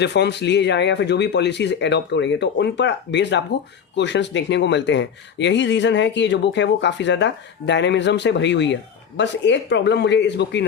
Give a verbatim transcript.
Reforms लिए जाएँ या फिर जो भी पॉलिसीज़ एडॉप्ट हो रही है तो उन पर बेस्ड आपको क्वेश्चंस देखने को मिलते हैं। यही रीज़न है कि ये जो बुक है वो काफ़ी ज़्यादा डायनेमिज्म से भरी हुई है। बस एक प्रॉब्लम मुझे इस बुक की